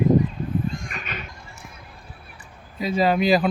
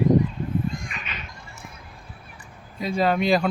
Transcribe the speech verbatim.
এই যে আমি এখন